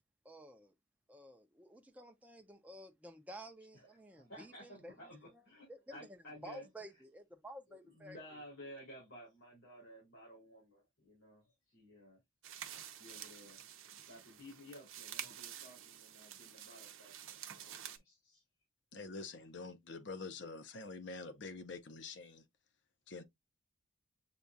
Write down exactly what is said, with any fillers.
uh uh what you call them things? Them uh them dollies. I mean beefing. That man is boss baby. At the boss baby factory. Nah, man, I got by my daughter at Bottle Warmer. You know, she uh she over there about to beat me up. So went over there talking and I getting the bottle factory. Hey, listen, don't the brother's a family man, a baby making machine. Can